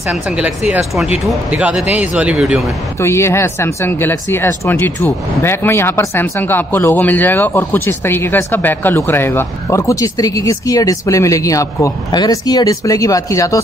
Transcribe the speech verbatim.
Samsung Galaxy S twenty two दिखा देते हैं इस वाली वीडियो में। तो ये है Samsung Galaxy S twenty two. Back में यहाँ पर सैमसंग का आपको लोगो मिल जाएगा और कुछ इस तरीके का इसका बैक का लुक रहेगा और कुछ इस तरीके की इसकी ये डिस्प्ले मिलेगी आपको। अगर इसकी ये डिस्प्ले की बात की जाए तो